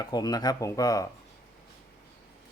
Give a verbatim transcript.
คมนะครับผมก็